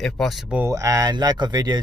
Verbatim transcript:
if possible, and like our videos